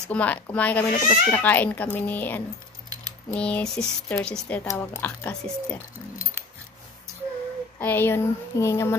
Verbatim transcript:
Kuma kumain kami na tapos kinakain kami ni ano ni sister, sister tawag, Aka sister. Ay ayun, hingi nga